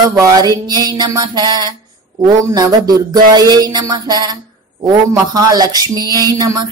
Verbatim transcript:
வாரிண்யை நமக. ஓம் நவதுர்காயை நமக. ஓம் மகாலட்சுமியை நமக.